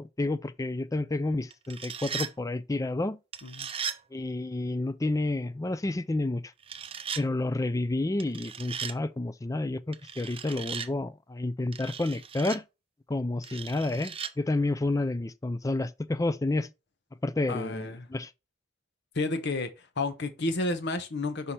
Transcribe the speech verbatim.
digo, porque yo también tengo mi setenta y cuatro por ahí tirado Ujú. y no tiene, bueno, sí, sí tiene mucho, pero lo reviví y funcionaba como si nada. Yo creo que si ahorita lo vuelvo a intentar conectar, como si nada, ¿eh? Yo también fue una de mis consolas. ¿Tú qué juegos tenías? Aparte A del ver. Smash. Fíjate que, aunque quise el Smash, nunca